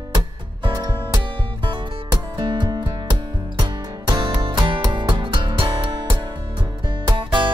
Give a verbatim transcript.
(no speech)